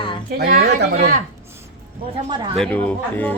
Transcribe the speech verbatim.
ไปเด้อจับมาดูโบธรรมดาเดี๋ยวดู